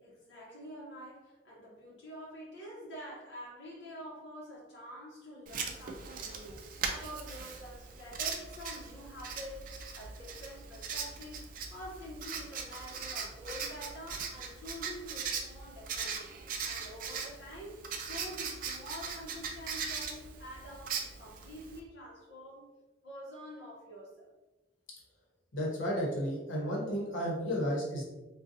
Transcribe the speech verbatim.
Exactly, alright. And the beauty of it is that every day offers a chance to learn something new about yourself, whether it's a new habit, a different perspective, or simply recognizing a goal better and choosing to respond differently. And over the time, those small consistent journeys add up to completely transform version of yourself. That's right, actually. And one thing I have realized is